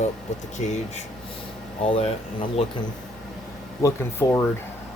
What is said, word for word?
up with the cage, all that, and I'm looking looking forward